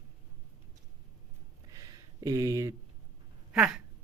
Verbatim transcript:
Y... ¡Ja!